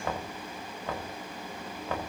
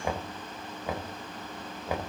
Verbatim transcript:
(no speech)